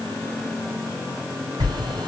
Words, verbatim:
(no speech)